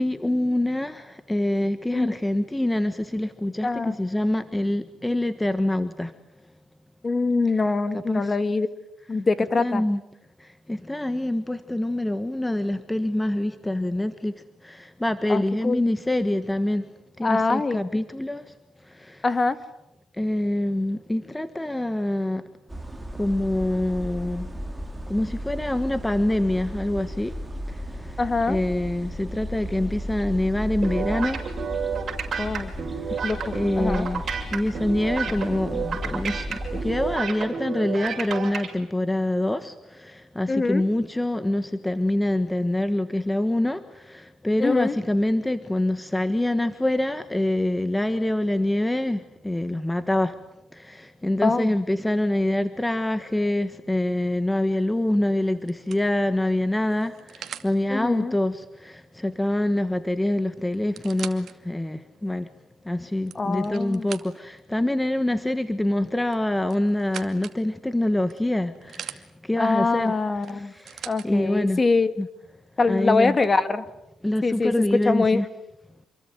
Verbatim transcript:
Vi una eh, que es argentina, no sé si la escuchaste, que Ah, se llama El, El Eternauta. mm, no, no la Capaz vi. ¿De qué trata? están, está ahí en puesto número uno de las pelis más vistas de Netflix. Va, Ah, qué pelis, es cool. miniserie también. Tiene seis Ay, capítulos. ajá. Eh, y trata como, como si fuera una pandemia, algo así. Ajá. Eh, se trata de que empieza a nevar en verano Oh, qué loco. eh, Ajá. y esa nieve como quedó abierta en realidad para una temporada dos, así que Ujú, mucho no se termina de entender lo que es la uno, pero ujú. básicamente cuando salían afuera eh, el aire o la nieve eh, los mataba. Entonces Oh, empezaron a idear trajes, eh, no había luz, no había electricidad, no había nada, no había ujú. autos, se acababan las baterías de los teléfonos, eh, bueno, así de todo un Oh, poco. También era una serie que te mostraba, onda, no tenés tecnología, ¿qué vas a hacer? ah, ok. Y bueno, Sí, tal- la ahí voy a la, regar. la Sí, sí, se escucha muy, supervivencia.